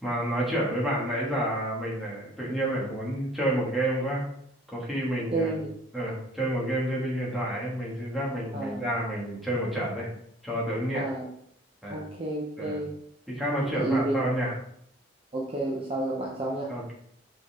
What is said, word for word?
mà nói chuyện với bạn nãy giờ mình lại tự nhiên lại muốn chơi một game quá. Có khi mình ờ, Game gì? ờ, chơi một game trên điện thoại ấy, mình xin phép mình mình À, ra mình chơi một trận đây cho đỡ nghiện. à, Đấy. ok, ok. Ừ. Thì khác nói chuyện với Thì, bạn thì sau nha. ok, sau gặp bạn sau nhé. Ok.